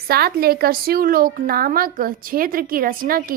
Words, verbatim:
साथ लेकर शिवलोक नामक क्षेत्र की रचना की।